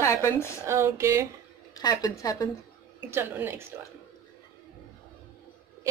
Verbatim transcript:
happens. Okay. Happens, happens. Chalo, next one.